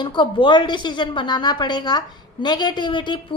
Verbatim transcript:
इनको bold decision बनाना पड़ेगा। Negativity